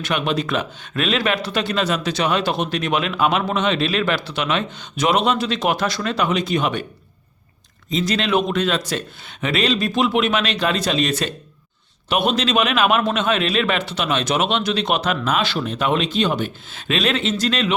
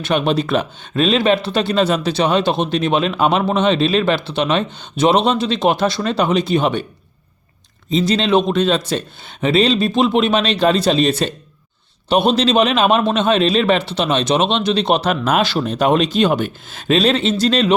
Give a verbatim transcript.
সাংবাদিকরা রেলের ব্যর্থতা কিনা জানতে চাওয়া হয়, তখন তিনি বলেন, আমার মনে হয় রেলের ব্যর্থতা নয়, জনগণ যদি কথা শুনে তাহলে কি হবে। ইঞ্জিনে লোক উঠে যাচ্ছে, রেল বিপুল পরিমাণে গাড়ি চালিয়েছে। তখন তিনি বলেন, আমার মনে হয় রেলের ব্যর্থতা নয়, জনগণ যদি কথা না শোনে তাহলে কি হবে। রেলের ইঞ্জিনে